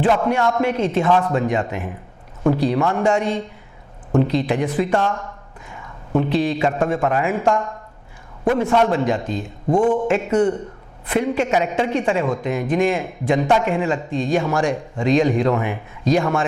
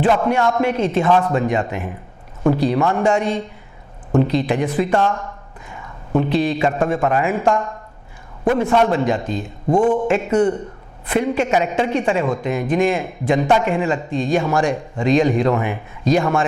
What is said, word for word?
जो अपने आप में एक इतिहास बन जाते हैं। उनकी ईमानदारी, उनकी तेजस्विता, उनकी कर्तव्यपरायणता वो मिसाल बन जाती है। वो एक फिल्म के कैरेक्टर की तरह होते हैं जिन्हें जनता कहने लगती है ये हमारे रियल हीरो हैं, ये हमारे